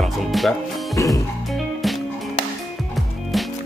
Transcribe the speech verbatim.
langsung buka.